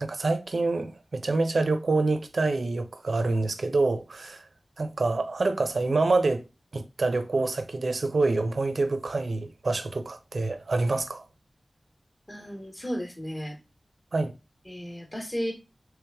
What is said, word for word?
なんか最近めちゃめちゃ旅行に行きたい欲があるんですけど、なんか、はるかさん今まで行った旅行先ですごい思い出深い場所とかってありますか？うん、そうですね。はい。えー私、